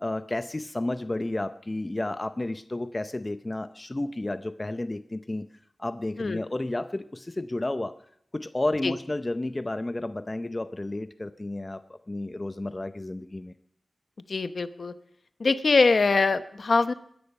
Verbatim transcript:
अ, कैसी समझ बढ़ी आपकी या आपने रिश्तों को कैसे देखना शुरू किया, जो पहले देखती थीं, अब देख रही हैं? हुँ, और या फिर उसी से जुड़ा हुआ कुछ और जी। इमोशनल जर्नी के बारे में अगर आप बताएँगे जो आप रिलेट करती हैं आप अपनी रोज़मर्रा की ज़िंदगी में? जी, बिल्कुल। देखिए अ, भाव